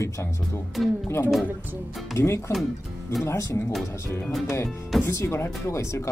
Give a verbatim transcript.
입장에서도 음, 그냥 뭐 리메이크는 누구나 할 수 있는 거고 사실. 근데 굳이 이걸 할 필요가 있을까?